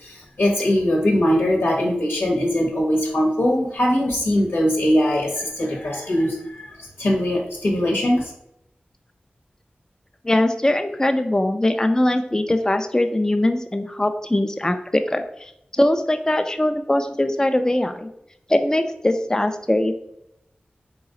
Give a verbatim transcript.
It's a reminder that innovation isn't always harmful. Have you seen those A I assisted rescue stimula- stimulations? Yes, they're incredible. They analyze data faster than humans and help teams act quicker. Tools like that show the positive side of A I. It makes disaster